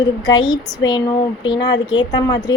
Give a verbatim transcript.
ஒரு கைட்ஸ் வேணும் அப்படின்னா அதுக்கேற்ற மாதிரி